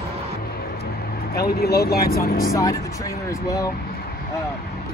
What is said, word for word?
L E D load lights on each side of the trailer as well. Uh,